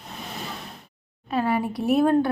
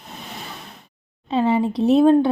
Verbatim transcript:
நான் அன்றைக்கி லீவுன்ற